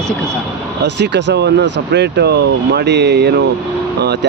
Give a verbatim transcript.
ಹಸಿ ಕಸ ಹಸಿ ಕಸವನ್ನು ಸಪ್ರೇಟ್ ಮಾಡಿ ಏನು